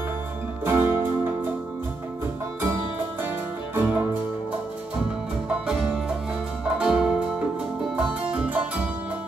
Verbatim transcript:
(no speech)